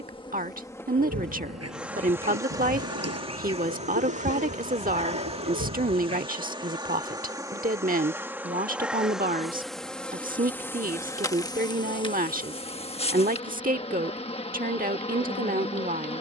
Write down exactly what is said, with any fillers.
art, and literature, but in public life he was autocratic as a czar and sternly righteous as a prophet. Dead men washed up on the bars, of sneak thieves given thirty-nine lashes, and like the scapegoat, turned out into the mountain wild.